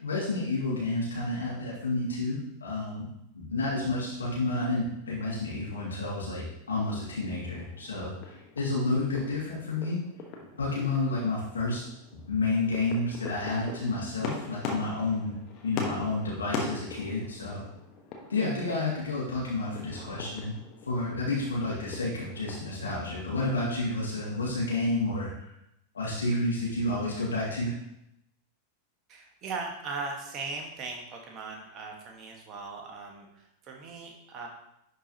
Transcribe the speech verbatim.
Resident Evil games kinda have that for me too, um, not as much as Pokemon. I didn't pick Resident Evil until I was, like, almost a teenager, so it's a little bit different for me. Pokemon was, like, my first main games that I added to myself, like, on my own, you know, my own device as a kid, so yeah, I think I have to go with Pokemon for this question, for at least for, like, the sake of just nostalgia. But what about you? What's a what's a game or a series that you always go back to? Yeah, uh, same thing, Pokemon, uh, for me as well. Um, for me, uh,